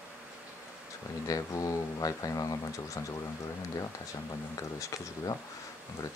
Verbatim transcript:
저희 내부 와이파이망을 먼저 우선적으로 연결을 했는데요. 다시 한번 연결을 시켜주고요.